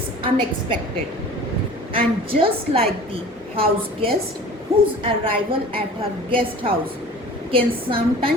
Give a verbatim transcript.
unexpected. And just like the house guest whose arrival at her guest house can sometimes